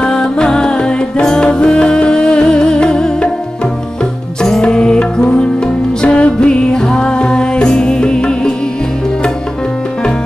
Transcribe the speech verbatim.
Madhav Jai Kunj Bihari.